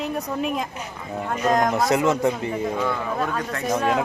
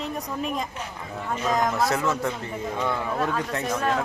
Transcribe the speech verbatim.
நீங்க சொன்னீங்க அந்த செல்வன் தம்பி அவருக்கு